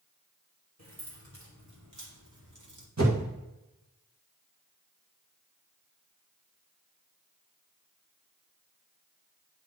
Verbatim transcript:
(no speech)